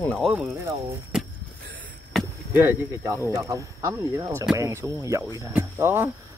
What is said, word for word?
nổi mà lấy đâu ghê chứ, cái chọt chọt không thấm gì đó, sờ beng xuống dội ra đó.